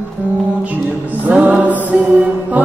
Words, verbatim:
засыпай.